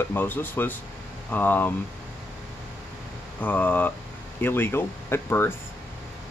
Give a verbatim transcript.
Moses was um, uh, illegal at birth,